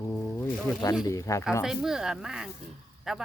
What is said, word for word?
โอ้ยคือฝันดีครับเขาใส่มือมากสิ